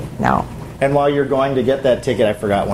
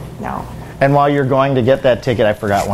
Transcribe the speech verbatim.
No. And while you're going to get that ticket, I forgot one.